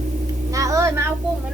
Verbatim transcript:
นาเอ้ยมาเอากุ้ง